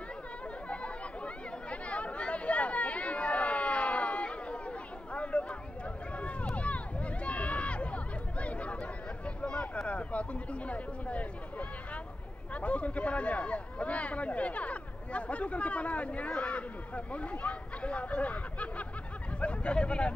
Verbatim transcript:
Tunggu, tunggu naik, tunggu naik. Masukkan kepalanya, masukkan kepalanya, masukkan kepalanya. Masukkan kepalanya.